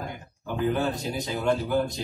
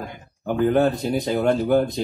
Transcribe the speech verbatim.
Alhamdulillah di sini sayuran juga di sini